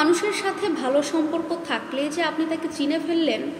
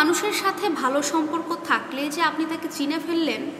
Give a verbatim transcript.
মানুষের সাথে ভালো সম্পর্ক থাকলে যে আপনি তাকে চিনে ফেললেন